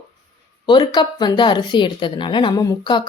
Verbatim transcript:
ஒரு கப் வந்து அரிசி எடுத்ததுனால நம்ம முக்கால்